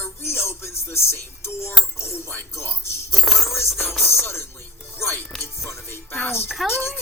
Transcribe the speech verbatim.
reopens the same door. Oh my gosh. The runner is now suddenly right in front of a bastion.